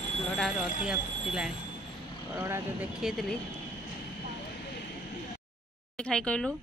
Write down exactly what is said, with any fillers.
कलड़ा अधिका फुटिला कलड़ा जो देखी खाई कहलु